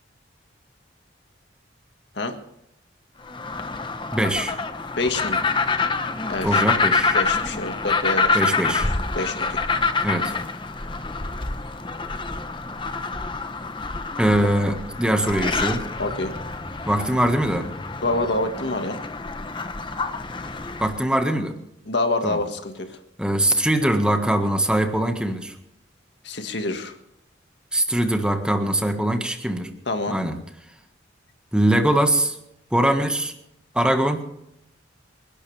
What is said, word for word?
Ha? Beş. Beş mi? Doğru Evet. cevap beş. Beşmiş. Evet. Dört veya beş. Beş beş. Beş. Okey. Evet. Ee, diğer soruya geçiyorum. Okey. Vaktin var değil mi de? Var var, daha vaktim var ya. Vaktin var değil mi de? Daha var daha var, Tamam. sıkıntı yok. Ee, Streeter lakabına sahip olan kimdir? Streeter. Streeter lakabına sahip olan kişi kimdir? Tamam. Aynen. Legolas, Boromir, Aragorn,